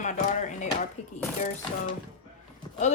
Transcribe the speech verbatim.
my daughter, and they are picky eaters, so